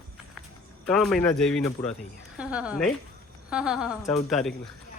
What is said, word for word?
ત્રણ મહિના જયવીને પૂરા થઈ ગયા નહીં ચૌદ તારીખના